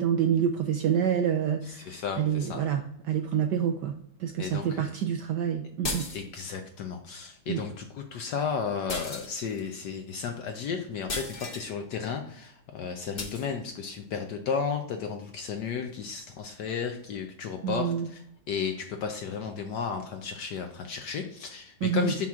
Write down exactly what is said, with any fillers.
dans des milieux professionnels, heu, C'est ça, c'est aller ça. voilà, aller prendre l'apéro, quoi. Parce que Et ça fait donc, heu partie du travail. Mmh mh. exactement. Et Mmh. donc du coup, tout ça, heu, c'est c'est simple à dire, mais en fait, une fois que tu es sur le terrain, heu, c'est un autre domaine parce que c'est une perte de temps, tu as des rendez-vous qui s'annulent, qui se transfèrent, qui que tu reportes Mmh. et tu peux passer vraiment des mois en train de chercher, en train de chercher. Mais Mmh comme je mh. t'ai